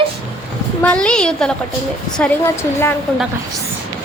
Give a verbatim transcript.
మళ్ళీ యూతలు ఒకటి ఉంది, సరిగ్గా చూడలే అనుకుంటా.